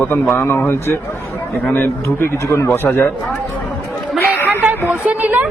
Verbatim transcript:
মতন বানানো হয়েছে, এখানে ঢুকে কিছুক্ষণ বসা যায়, মানে এখানটায় বসে নিলে